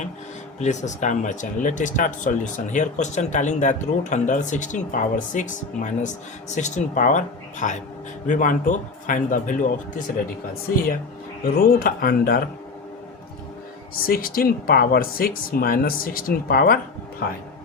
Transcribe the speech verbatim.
please subscribe my channel. Let's start solution. Here question telling that root under sixteen power six minus sixteen power five. We want to find the value of this radical. See here, root under sixteen power six minus sixteen power five.